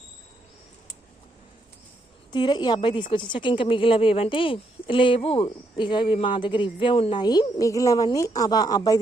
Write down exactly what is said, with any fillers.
తీరా ఈ అబ్బాయి తీసుకొచ్చాక ఇంకా మిగిలినవి ఏమంటే లేవు, ఇక ఇవి మా దగ్గర ఇవే ఉన్నాయి, మిగిలినవన్నీ ఆ బా అబ్బాయి